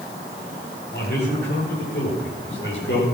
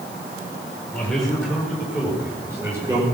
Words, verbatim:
On his return to the Philippines as governor